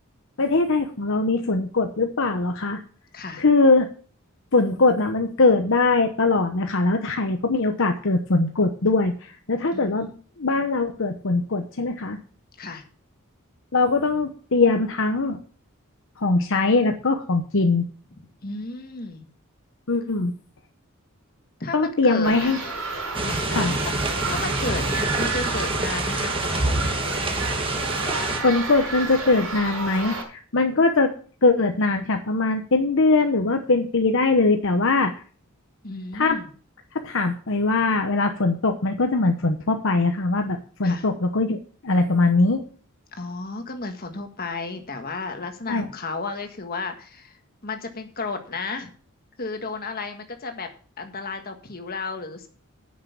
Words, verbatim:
ประเทศไทยของเรามีฝนกรดหรือเปล่าเหรอคะค่ะคือฝนกรดนะมันเกิดได้ตลอดเลยค่ะแล้วไทยก็มีโอกาสเกิดฝนกรดด้วยแล้วถ้าเกิดว่าบ้านเราเกิดฝนกรดใช่ไหมคะค่ะเราก็ต้องเตรียมทั้งของใช้แล้วก็ของกินอืมอืมถ้าต้องเตรียมมันเกิดไว้ให้ค่ะถ้ามันเกิดเนี่ยมันจะเกิดนานไหมคะฝนกรดฝนกรดมันจะเกิดนานไหมมันก็จะเกิดนานค่ะประมาณเป็นเดือนหรือว่าเป็นปีได้เลยแต่ว่าอืถ้ามถ้าถามไปว่าเวลาฝนตกมันก็จะเหมือนฝนทั่วไปอะค่ะว่าแบบฝนค่ะตกแล้วก็หยุดอะไรประมาณนี้อ๋อก็เหมือนฝนทั่วไปแต่ว่าลักษณะของใช่เขาอะก็คือว่ามันจะเป็นกรดนะคือโดนอะไรมันก็จะแบบอันตรายต่อผิวเราหรือ